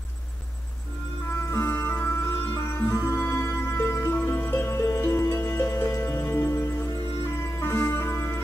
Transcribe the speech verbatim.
(no speech)